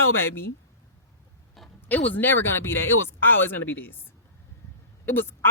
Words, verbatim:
No, baby. It was never going to be that. It was always going to be this. It was